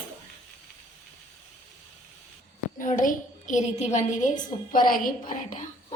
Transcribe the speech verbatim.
ನೋಡ್ರಿ ಈ ರೀತಿ ಬಂದಿದೆ, ಸೂಪರಾಗಿ ಪರಾಟ.